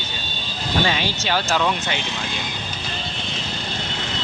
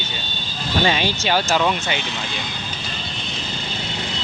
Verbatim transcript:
છે અને અહીંથી આવતા રોંગ સાઈડમાં છે.